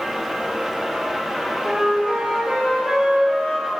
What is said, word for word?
(no speech)